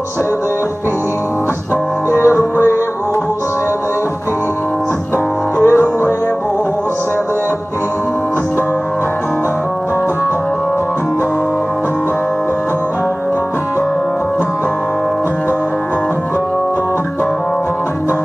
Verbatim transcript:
Say their feet, el huevo, say their feet, el huevo, say their feet.